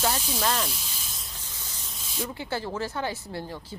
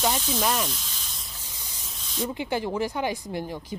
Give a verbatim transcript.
또 하지만 이렇게까지 오래 살아있으면요 기분